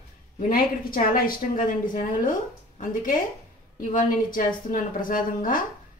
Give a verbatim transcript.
వినాయకుడికి చాలా ఇష్టం కదండి శనగలు, అందుకే ఇవాళ నేను చేస్తున్నాను ప్రసాదంగా.